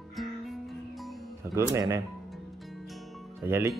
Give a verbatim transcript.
Thợ cước này anh em, sợi dây lít